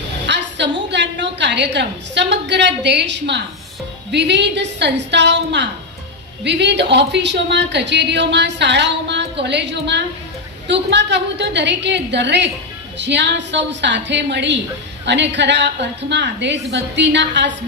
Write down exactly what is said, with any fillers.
આ સમૂહગાનનો કાર્યક્રમ સમગ્ર દેશમાં વિવિધ સંસ્થાઓમાં, વિવિધ ઓફિસોમાં, કચેરીઓમાં, શાળાઓમાં, કોલેજોમાં, ટૂંકમાં કહું તો દરેકે દરેક જ્યાં સૌ સાથે મળી અને ખરા અર્થમાં દેશભક્તિના આ